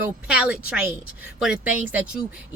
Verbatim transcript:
your palate change for the things that you